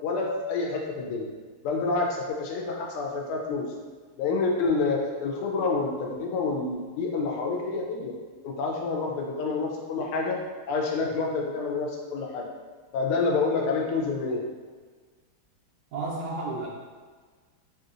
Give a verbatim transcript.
ولا في اي حته في الدنيا، بل بالعكس بتبقى شايفها احسن عشان فيها فلوس، لان الخبره والتجربه والبيئه اللي حواليك هي هي انت عايش هنا لوحدك بتعمل لنفسك كل حاجه، عايش هناك لوحدك بتعمل لنفسك كل حاجه، فده اللي بقول لك عليه توزن منين. اه صراحه